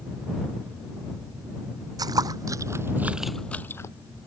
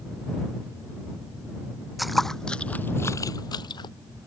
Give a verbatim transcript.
(no speech)